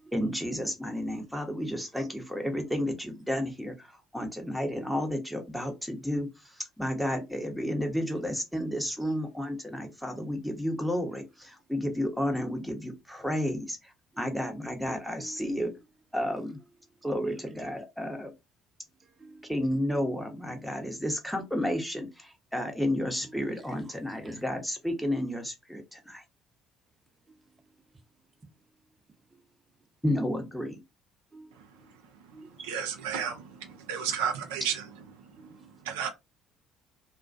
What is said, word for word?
In Jesus' mighty name. Father, we just thank you for everything that you've done here on tonight and all that you're about to do. My God, every individual that's in this room on tonight, Father, we give you glory. We give you honor. We give you praise. My God, my God, I see you. Um, glory to God. Uh, King Noah, my God, is this confirmation uh, in your spirit on tonight? Is God speaking in your spirit tonight? Noah Green. Yes, ma'am. It was confirmation. And I